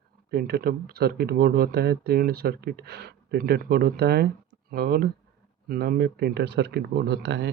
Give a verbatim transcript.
Printed circuit board होता है, तीन सर्किट प्रिंटेड बोर्ड होता है और नम में प्रिंटेड सर्किट बोर्ड होता है।